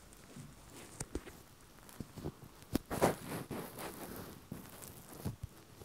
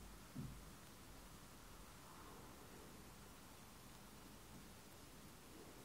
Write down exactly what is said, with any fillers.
(no speech)